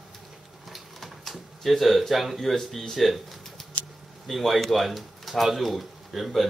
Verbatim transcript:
接着将 U S B 线另外一端插入原本